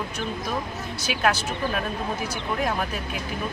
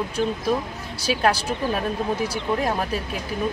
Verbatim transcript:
পর্যন্ত সেই কাজটুকু নরেন্দ্র মোদীজি করে আমাদেরকে একটি